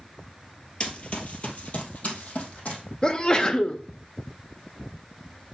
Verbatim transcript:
(no speech)